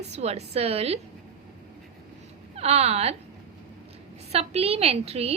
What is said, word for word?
transversal are supplementary